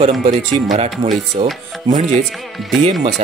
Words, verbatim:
परंपरेची मराठमोळी चव म्हणजेच डीएम मसाला